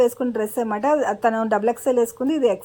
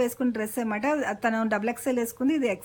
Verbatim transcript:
వేసుకున్న డ్రెస్ అనమాట. తను డబుల్ ఎక్స్ఎల్ వేసుకుంది, ఇది